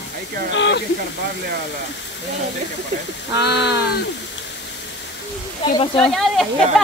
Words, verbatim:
Hay que, hay que escarbarle a la... Ah. ¿Qué pasó?